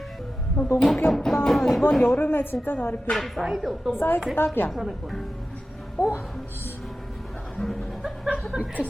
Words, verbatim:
어, 너무 귀엽다. 이번 여름에 진짜 잘 입히겠다. 사이즈 어떤 거 사이즈 딱이야. 어? 미쳤어.